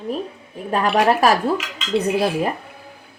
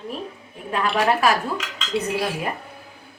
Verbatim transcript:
आणि एक दहा बारा काजू भिजत घालूया.